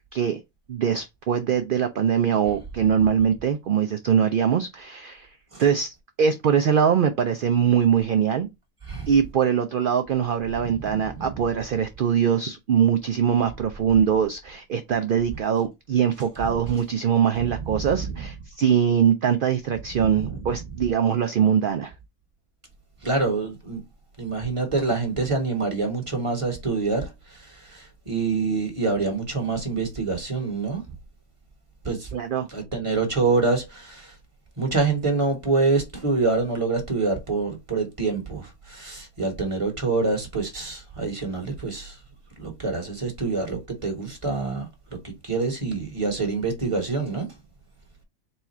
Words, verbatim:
que después de, de la pandemia o que normalmente, como dices tú, no haríamos. Entonces, es por ese lado, me parece muy, muy genial. Y por el otro lado, que nos abre la ventana a poder hacer estudios muchísimo más profundos, estar dedicado y enfocados muchísimo más en las cosas, sin tanta distracción, pues digámoslo así, mundana. Claro, imagínate, la gente se animaría mucho más a estudiar y, y habría mucho más investigación, ¿no? Pues Claro, al tener ocho horas, mucha gente no puede estudiar o no logra estudiar por, por el tiempo. Y al tener ocho horas, pues adicionales, pues lo que harás es estudiar lo que te gusta, lo que quieres y, y hacer investigación, ¿no?